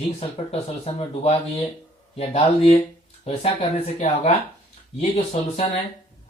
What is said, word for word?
zinc sulphate का solution में डुबा दिए या डाल दिए, तो ऐसा करने से क्या होगा, ये जो सोल्यूशन है